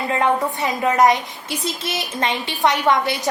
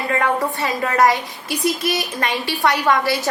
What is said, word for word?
hundred out of hundred आए, किसी के नाइन्टी फाइव आ गए,